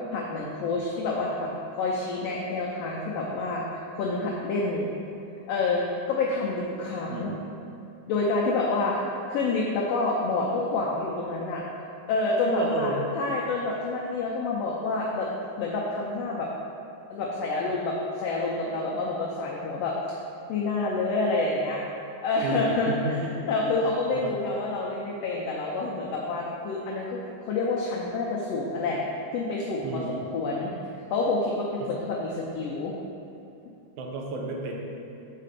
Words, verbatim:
ผลักเหมือนโค้ชที่แบบว่าแบบคอยชี้แนะแนวทางที่แบบว่าคนหัดเล่นเออก็ไปทำหนึ่งครั้งโดยการที่แบบว่าขึ้นลิฟต์แล้วก็บอร์ดก็ขวางอยู่ตรงนั้นน่ะเออจนแบบว่าใช่จนแบบเจ้าหน้าที่แล้วก็มาบอกว่าแบบเหมือนแบบทำหน้าแบบแบบใส่อารมณ์แบบใส่อารมณ์กับเราแบบว่าเหมือนแบบใส่หัวแบบไม่น่าเลยอะไรอย่างเงี้ยเออแต่คือเขาก็ไม่รู้นะว่าเราเล่นไม่เป็นแต่เราก็เหมือนแบบว่าคืออันนั้นเขาเรียกว่าชั้นก็น่าจะสูงนั่นแหละขึ้นไปสูงพอสมควรเขาคงคิดว่าเป็นคนที่แบบมีสกิลต้องก็คนไม่เป็น